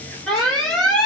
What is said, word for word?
(no speech)